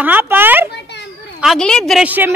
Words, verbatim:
यहाँ पर अगले दृश्य में